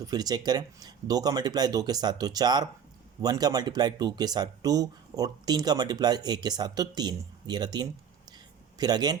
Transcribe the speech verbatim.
तो फिर चेक करें, दो का मल्टीप्लाई दो के साथ तो चार, वन का मल्टीप्लाई टू के साथ टू, और तीन का मल्टीप्लाई एक के साथ तो तीन, ये रहा तीन। फिर अगेन